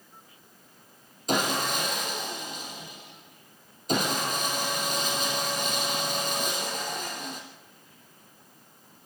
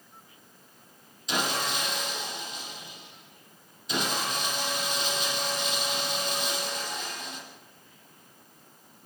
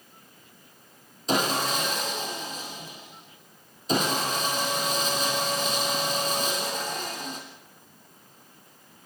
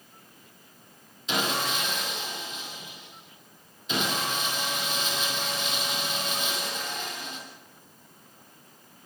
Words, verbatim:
(no speech)